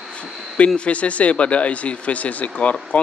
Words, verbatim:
pin V C C pada I C V C C Core